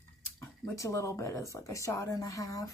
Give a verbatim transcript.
which a little bit is like a shot and a half.